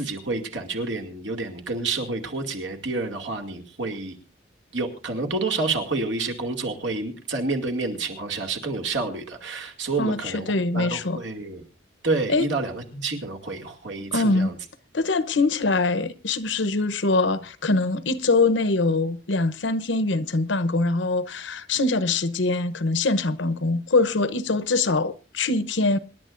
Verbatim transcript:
自己会感觉有点有点跟社会脱节。第二的话，你会有可能多多少少会有一些工作会在面对面的情况下是更有效率的，所以我们哦，可能绝对一般都没错。会对一哎，到两个星期可能会回一次这嗯，样子。那这样听起来是不是就是说，可能一周内有两三天远程办公，然后剩下的时间可能现场办公，或者说一周至少去一天，